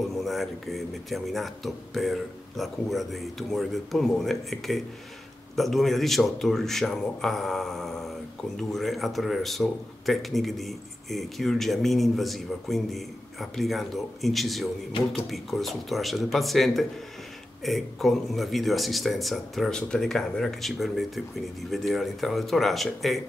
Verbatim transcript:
polmonari che mettiamo in atto per la cura dei tumori del polmone e che dal duemiladiciotto riusciamo a condurre attraverso tecniche di eh, chirurgia mini-invasiva, quindi applicando incisioni molto piccole sul torace del paziente e con una videoassistenza attraverso telecamera che ci permette quindi di vedere all'interno del torace e